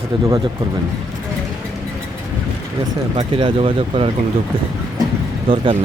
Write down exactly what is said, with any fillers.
সাথে যোগাযোগ করবেন, ঠিক আছে? বাকিরা যোগাযোগ করার কোনো দরকার নেই।